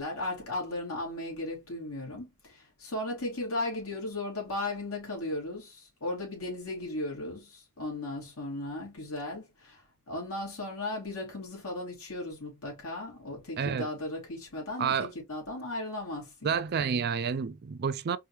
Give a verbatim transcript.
Artık adlarını anmaya gerek duymuyorum. Sonra Tekirdağ'a gidiyoruz. Orada bağ evinde kalıyoruz. Orada bir denize giriyoruz. Ondan sonra güzel. Ondan sonra bir rakımızı falan içiyoruz mutlaka. O Evet. Tekirdağ'da rakı içmeden de A- Tekirdağ'dan ayrılamazsın Zaten yani. ya yani boşuna